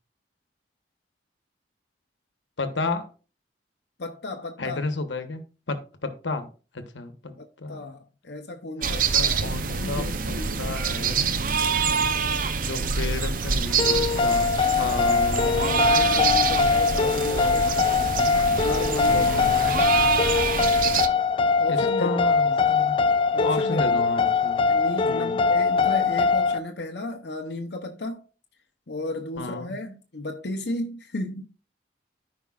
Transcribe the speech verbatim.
पता। पत्ता पत्ता। एड्रेस होता है क्या? पत, पत्ता। अच्छा पत्ता। पत्ता। ऐसा कौन सा ऐसा कौन सा पत्ता है जो पेड़ पे नहीं उगता? आ, ऐसा कौन सा है जो पेड़ पे हाँ मतलब ऑप्शन इसका दे दो। आंसर। ऑप्शन दे ऑप्शन दे दो, हाँ ऑप्शन। नी नम हम्म। ए, मतलब एक ऑप्शन है पहला अ, नीम का पत्ता। और दूसरा है हाँ। बत्तीसी।